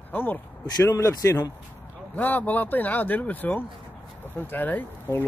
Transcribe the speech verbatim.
عمر. وشنو ملبسينهم؟ لا بلاطين عادي لبسهم، فهمت علي؟